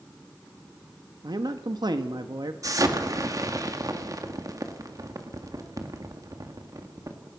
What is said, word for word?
I am not complaining, my boy.